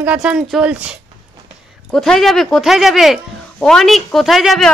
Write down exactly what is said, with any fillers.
গাছান চলছে। কোথায় যাবে কোথায় যাবে অনিক, কোথায় যাবে?